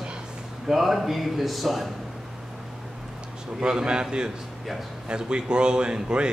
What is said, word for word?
God gave his son. So, Brother Matthews, yes. As we grow in grace,